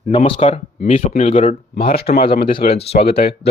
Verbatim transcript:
नमस्कार, मी स्वप्नील गरड. महाराष्ट्र माझामध्ये सगळ्यांचं स्वागत आहे.